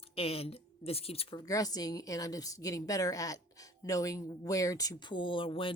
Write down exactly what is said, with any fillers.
And this keeps progressing, and I'm just getting better at knowing where to pull or when